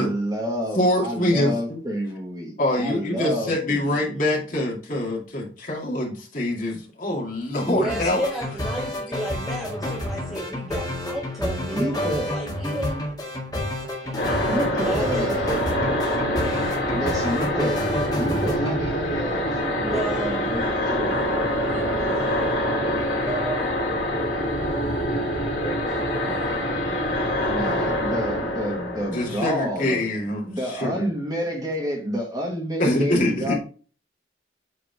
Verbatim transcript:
love, Fourth I week love of, Kramer week. Oh, I you, you just sent me right back to, to, to childhood stages. Oh, Lord. Yes, yeah, because I used to be like that when somebody said we got homecoming. I was like, you know. Listen, you put, you put money in the, the, the, the sugar cane. The unmitigated, the unmitigated